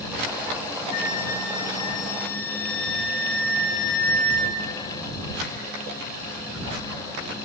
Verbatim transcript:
(no speech)